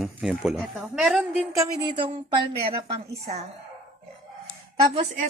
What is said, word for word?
Yan pula. Ito. Meron din kami ditong palmera pang isa. Tapos,